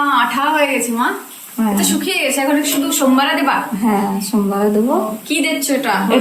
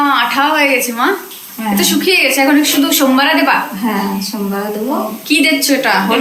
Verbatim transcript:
আঠা হয়ে গেছে মা, এটা শুকিয়ে গেছে, এখন শুধু সোমবারে দেবা? হ্যাঁ সোমবারে দেবো। কি দেখছো এটা?